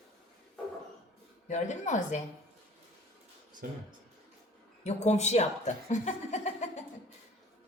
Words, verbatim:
Gördün mü Ozi? Sen mi? Yok, komşu yaptı.